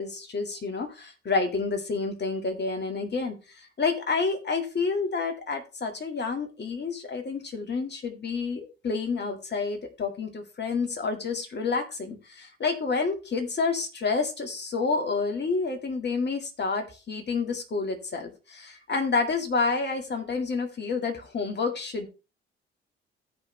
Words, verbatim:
is just, you know, writing the same thing again and again. Like i i feel that at such a young age, I think children should be playing outside, talking to friends, or just relaxing. Like when kids are stressed so early, I think they may start hating the school itself. And that is why I sometimes, you know, feel that homework should